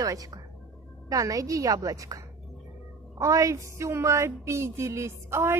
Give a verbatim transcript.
Девочка, да, найди яблочко. Ай, все, мы обиделись. Ай.